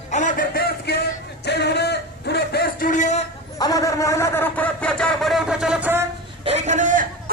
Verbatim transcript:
আমাদের দেশকে যেভাবে পুরো দেশ জুড়িয়ে আমাদের মহিলাদের উপর অত্যাচার বেড়ে উঠে চলেছে, এইখানে